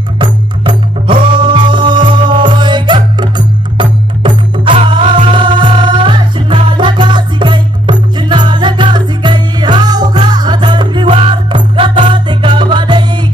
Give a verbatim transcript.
(no speech)